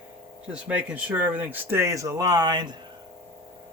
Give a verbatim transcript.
Just making sure everything stays aligned.